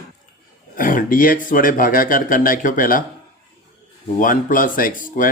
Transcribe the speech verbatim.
Dx વડે ભાગાકાર કરી નાખ્યો. પહેલાં વન પ્લસ એક્સ સ્ક્વેર